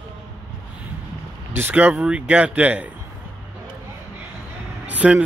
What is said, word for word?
Discovery got that. Send